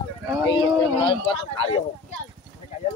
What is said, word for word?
Cuatro caballos.